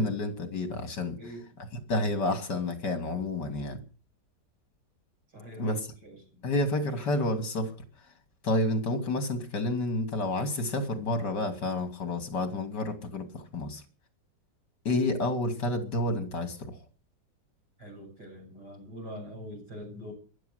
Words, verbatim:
اللي انت فيه ده، عشان اكيد. اكيد ده هيبقى احسن مكان عموما يعني. صحيح بس صحيح. هي فكرة حلوة للسفر. طيب انت ممكن مثلا تكلمني ان انت لو عايز تسافر بره بقى فعلا خلاص بعد ما تجرب تجربتك في مصر، ايه اول ثلاث دول انت عايز تروح؟ حلو الكلام، هنقول على أول ثلاث دول.